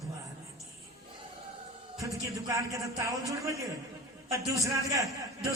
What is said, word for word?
खुद की दुकान के तो तावल जुड़ बजे और दूसरा